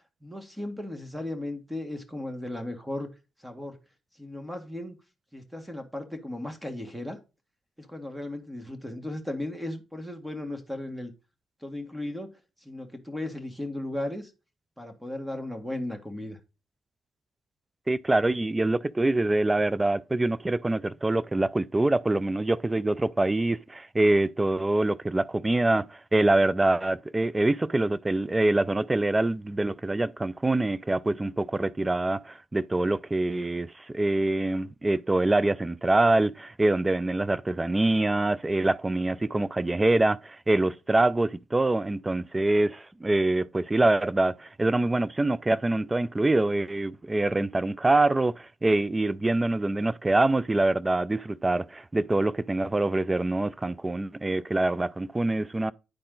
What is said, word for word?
no siempre necesariamente es como el de la mejor sabor, sino más bien si estás en la parte como más callejera, es cuando realmente disfrutas. Entonces también es, por eso es bueno no estar en el todo incluido, sino que tú vayas eligiendo lugares para poder dar una buena comida. Sí, claro, y, y es lo que tú dices, de la verdad, pues si uno quiere conocer todo lo que es la cultura, por lo menos yo que soy de otro país, eh, todo lo que es la comida, eh, la verdad, eh, he visto que los hotel, eh, la zona hotelera de lo que es allá en Cancún eh, queda pues un poco retirada de todo lo que es eh, eh, todo el área central, eh, donde venden las artesanías, eh, la comida así como callejera, eh, los tragos y todo, entonces, eh, pues sí, la verdad, es una muy buena opción no quedarse en un todo incluido, eh, eh, rentar un carro, eh, ir viéndonos dónde nos quedamos y la verdad disfrutar de todo lo que tenga para ofrecernos Cancún, eh, que la verdad Cancún es una